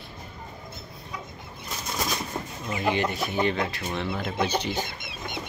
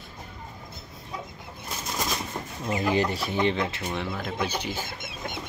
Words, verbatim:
और ये देखिए ये बैठे हुए हैं हमारे बजरी।